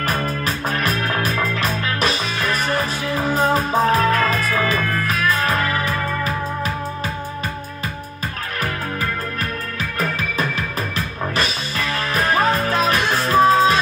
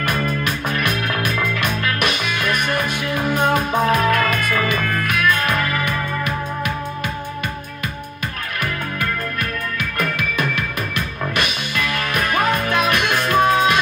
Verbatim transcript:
in the bottle.